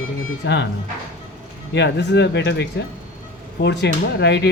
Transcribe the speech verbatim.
Getting a picture. Ah, no. Yeah, this is a better picture. Fourth chamber, right